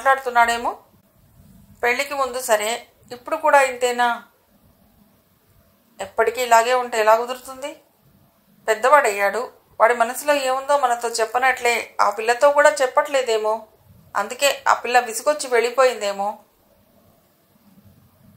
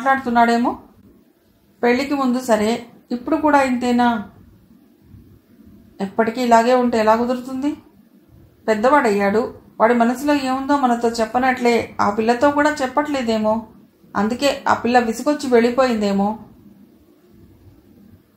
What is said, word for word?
మాట్లాడుతున్నాడేమో. పెళ్లికి ముందు సరే, ఇప్పుడు కూడా ఇంతేనా? ఎప్పటికీ ఇలాగే ఉంటే ఎలా కుదురుతుంది? పెద్దవాడయ్యాడు, వాడి మనసులో ఏముందో మనతో చెప్పనట్లే ఆ పిల్లతో కూడా చెప్పట్లేదేమో. అందుకే ఆ పిల్ల విసుగొచ్చి వెళ్ళిపోయిందేమో.